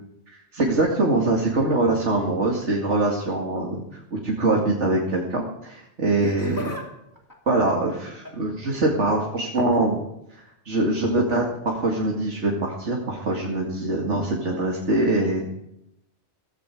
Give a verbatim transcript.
C'est exactement ça. C'est comme une relation amoureuse. C'est une relation euh, où tu cohabites avec quelqu'un. Et voilà, euh, je sais pas, franchement, je, je me tâte. Parfois, je me dis, je vais partir. Parfois, je me dis, euh, non, c'est bien de rester.